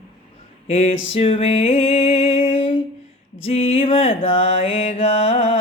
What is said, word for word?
യേശുവേ ജീവദായക